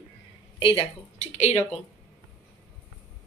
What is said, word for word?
এই দেখো ঠিক এই রকম।